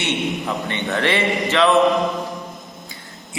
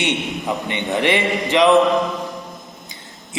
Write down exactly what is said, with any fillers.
अपने घरे जाओ।